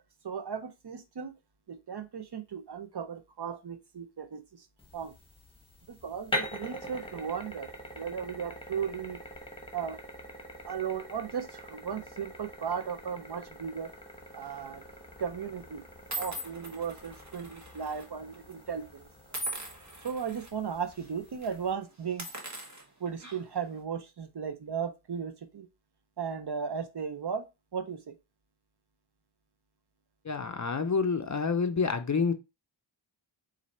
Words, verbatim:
So I would say still the temptation to uncover cosmic secret is strong because it makes us wonder whether we are truly uh, alone or just one simple part of a much bigger uh, community of universes filled with life and intelligence. So I just want to ask you, do you think advanced beings would still have emotions like love, curiosity, and uh, as they evolve? What do you say? Yeah, I will I will be agreeing